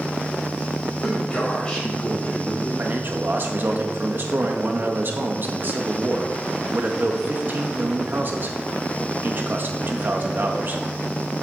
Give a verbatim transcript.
Financial loss resulting from destroying one another's homes in the Civil War would have built fifteen million houses, each costing two thousand dollars.